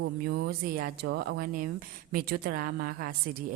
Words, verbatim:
မျိုးစေရကျော်အဝနင်းမေကျွတရာမာခါစီဒီ